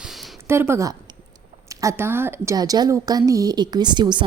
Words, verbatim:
तर बघा, आता ज्या ज्या लोकांनी एकवीस दिवसांचा